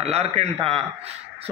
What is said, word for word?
நல்லா இருக்கேன்ட்டான். ஸோ